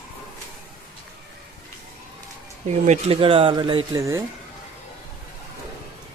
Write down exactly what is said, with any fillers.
ఇక మెట్లు కూడా ఆల్రెడీ లైట్లు ఇది